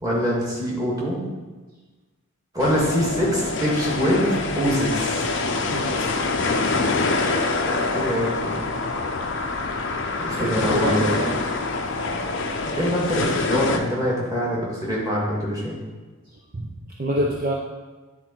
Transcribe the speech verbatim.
ولا ال سي او اتنين ولا ال سي ستة اتش اتناشر او ستة؟ كيف نفكر الإلكترون عندما يتفاعل الأكسجين مع الهيدروجين؟ مدى التفاعل